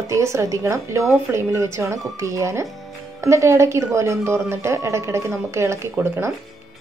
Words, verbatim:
പ്രത്യേകം ശ്രദ്ധിക്കണം. ലോ ഫ്ലെയിമിൽ വെച്ച് വേണം കുക്ക് ചെയ്യാൻ. എന്നിട്ട് ഇടയ്ക്ക് ഇതുപോലെ ഒന്ന് തുറന്നിട്ട് ഇടയ്ക്കിടയ്ക്ക് നമുക്ക് ഇളക്കി കൊടുക്കണം.